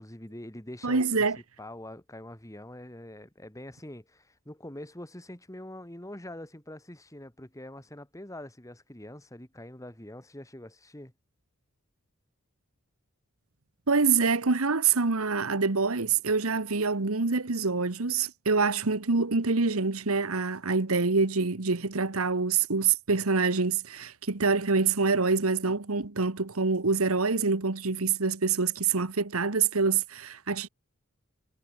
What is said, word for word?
Inclusive, de- ele deixa o Pois é. principal, a- cai um avião, é, é, é bem assim. No começo você se sente meio enojado assim pra assistir, né? Porque é uma cena pesada, você vê as crianças ali caindo do avião, você já chegou a assistir? Pois é, com relação a, a The Boys, eu já vi alguns episódios. Eu acho muito inteligente, né, a, a ideia de, de retratar os, os personagens que teoricamente são heróis, mas não com- tanto como os heróis, e no ponto de vista das pessoas que são afetadas pelas